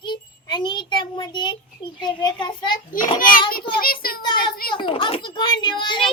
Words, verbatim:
आणि त्यामध्ये इथे असं